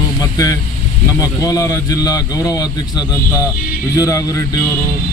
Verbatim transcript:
ಮತ್ತು ನಮ್ಮ ಕೋಲಾರ ಜಿಲ್ಲಾ ಗೌರವಾಧ್ಯಕ್ಷರಾದಂಥ ವಿಜಯರಾಘವರೆಡ್ಡಿಯವರು